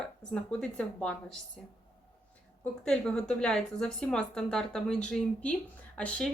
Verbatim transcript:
знаходиться в баночці. Коктейль виготовляється за всіма стандартами джі ем пі, а ще